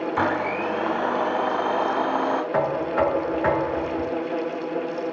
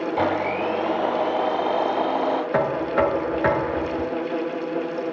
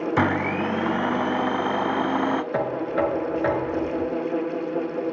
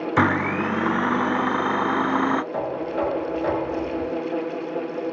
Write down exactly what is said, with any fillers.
(no speech)